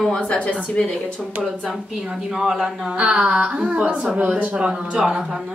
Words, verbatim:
Cioè ah. si vede che c'è un po' lo zampino di Nolan, ah, un ah, po' il so, Jonathan.